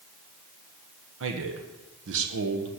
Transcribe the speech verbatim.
I did. This old